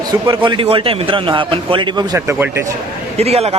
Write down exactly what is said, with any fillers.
Super quality गोल्ट आहे मित्रांनो. हा पण क्वालिटी बघू शकता गोल्ट्याची. किती गेला का